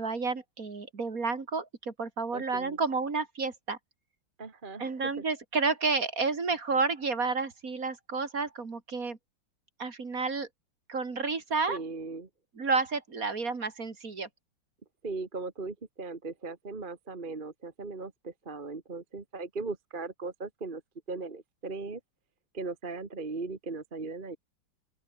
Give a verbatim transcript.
vayan, eh, de blanco y que por favor lo hagan Okey. como una fiesta. Ajá. Entonces, creo que es mejor llevar así las cosas, como que al final con risa Sí. lo hace la vida más sencillo. Sí, como tú dijiste antes, se hace más ameno, se hace menos pesado. Entonces, hay que buscar cosas que nos quiten el estrés, que nos hagan reír y que nos ayuden a